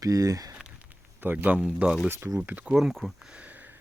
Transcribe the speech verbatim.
принципі, так, дам да, листову підкормку.